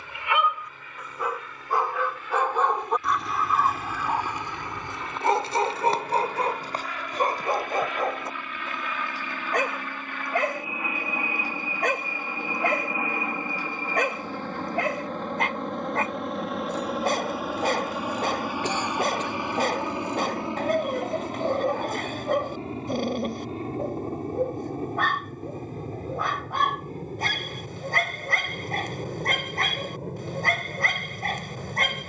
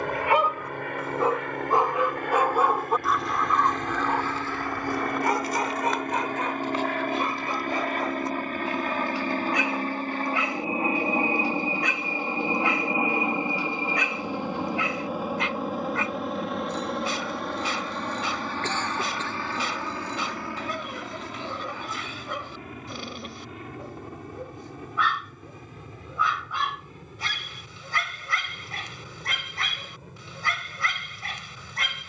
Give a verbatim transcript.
(no speech)